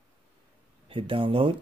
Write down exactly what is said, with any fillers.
hit download.